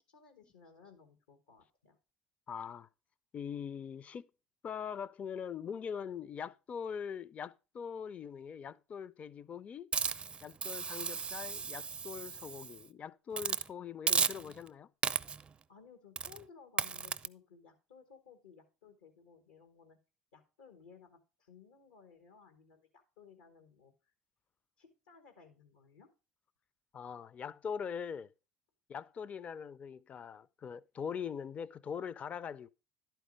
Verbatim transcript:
추천해 주시면은 너무 좋을 것 같아요. 아, 이 식사 같으면은 문경은 약돌, 약돌이 유명해요. 약돌 돼지고기, 약돌 삼겹살, 약돌 소고기, 약돌 소고기 뭐 이런 거 들어보셨나요? 아니요, 저 처음 들어봤는데 저는 그 약돌 소고기, 약돌 돼지고기 이런 거는 약돌 위에다가 굽는 거예요? 아니면 약돌이라는 뭐 식자재가 있는 거예요? 어, 약돌을, 약돌이라는 그러니까 그 돌이 있는데 그 돌을 갈아가지고